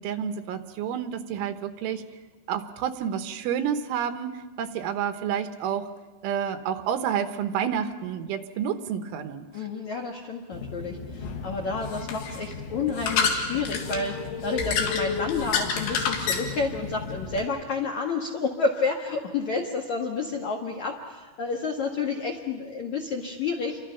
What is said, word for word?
deren Situation, dass die halt wirklich auch trotzdem was Schönes haben, was sie aber vielleicht auch äh, auch außerhalb von Weihnachten jetzt benutzen können. Mhm, ja, das stimmt natürlich. Aber da das macht's echt unheimlich schwierig, weil dadurch, dass sich mein Mann da auch so 'n bisschen zurückhält und sagt, ähm, selber keine Ahnung so ungefähr und wälzt das dann so 'n bisschen auf mich ab, äh, ist das natürlich echt 'n 'n bisschen schwierig.